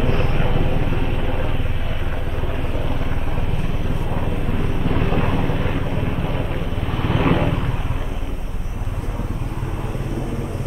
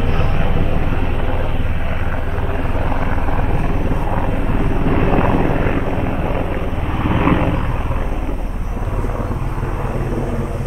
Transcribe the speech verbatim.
(no speech)